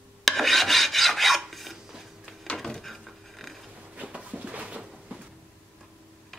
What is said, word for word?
(no speech)